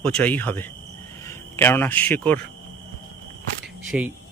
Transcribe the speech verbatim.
পচাই হবে, কেননা শিকড় সেই